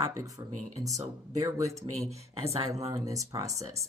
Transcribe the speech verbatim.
topic for me. And so bear with me as I learn this process.